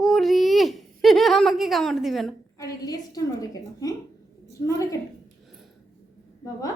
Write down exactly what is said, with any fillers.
পুরি আমাকে কামড় দিবে না। আরে লেজটা নড়ে কেন? হ্যাঁ নড়ে কেন বাবা?